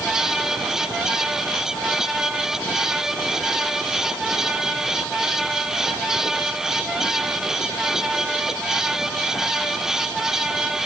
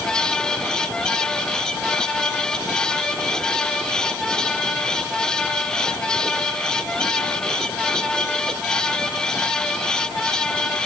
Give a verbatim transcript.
(no speech)